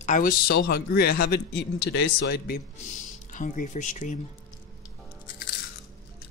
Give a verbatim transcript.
I was so hungry. I haven't eaten today, so I'd be hungry for stream.